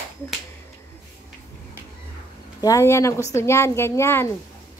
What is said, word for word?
Yan, yan ang gusto niyan. Ganyan.